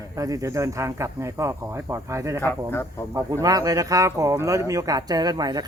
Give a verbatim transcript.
แล้วเดี๋ยวเดินทางกลับไงก็ขอให้ปลอดภัยด้วยนะครับผมขอบคุณมากเลยนะครับผมแล้วมีโอกาสเจอกันใหม่นะครับ